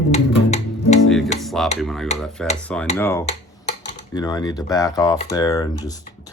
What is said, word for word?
See, it gets sloppy when I go that fast. So I know, you know, I need to back off there and just